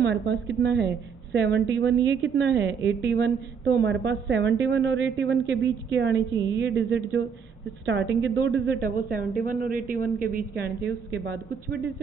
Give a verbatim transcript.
हमारे पास कितना है सेवेंटी वन, ये कितना है एटी वन, तो हमारे पास सेवेंटी वन और एटी वन के बीच के आने चाहिए। ये डिजिट जो स्टार्टिंग के दो डिजिट है वो सेवेंटी वन और एटी वन के बीच के आने चाहिए, उसके बाद कुछ भी डिजिट